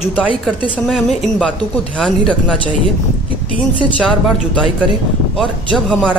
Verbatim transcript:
जुताई करते समय हमें इन बातों को ध्यान ही रखना चाहिए कि तीन से चार बार जुताई करें और जब हमारा